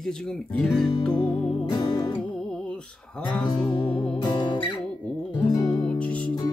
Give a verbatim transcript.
이게 지금 일 도, 사 도, 오 도 지시